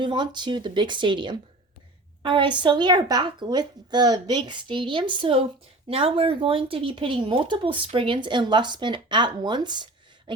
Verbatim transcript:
Move on to the big stadium. Alright, so we are back with the big stadium. So now we're going to be pitting multiple Spriggans and Lustmen at once